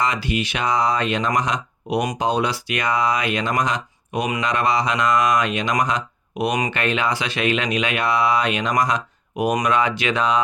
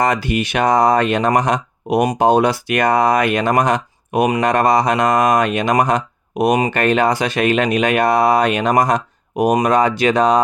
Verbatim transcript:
అధీశాయ నమః. ఓం పౌలస్త్యాయ నమః. ఓం నరవాహనాయ నమః. ఓం కైలాసశైలనిలయాయ నమః. ఓం రాజ్యదా